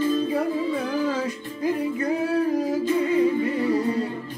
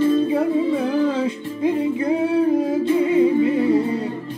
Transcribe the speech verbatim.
Gelmiş bir gül gibi